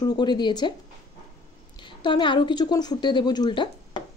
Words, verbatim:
শুরু করে দিয়েছে। তো আমি আরও কিছুক্ষণ ফুটতে দেবো ঝুলটা।